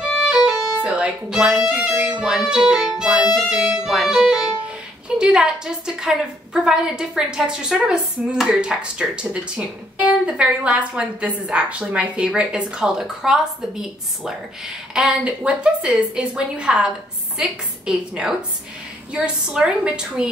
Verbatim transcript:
So like one, two, three, one, two, three, one, two, three, one, two, three. You can do that just to kind of provide a different texture, sort of a smoother texture to the tune. And the very last one, this is actually my favorite, is called Across the Beat Slur. And what this is, is when you have six eighth notes, you're slurring between